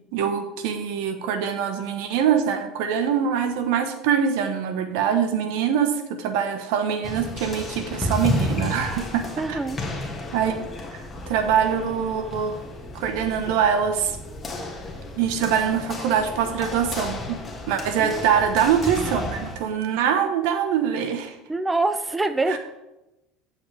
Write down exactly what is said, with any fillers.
Eu que coordeno as meninas, né? Coordeno mais, eu mais supervisiono, na verdade, as meninas, que eu trabalho, eu falo meninas porque a minha equipe é só menina. Uhum. Aí trabalho coordenando elas. A gente trabalha na faculdade de pós-graduação, mas é da área da nutrição, né? Então nada a ver. Nossa, é verdade.